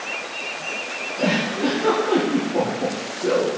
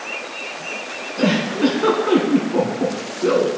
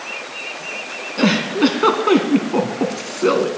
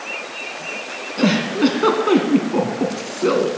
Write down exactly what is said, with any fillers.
No, Bill.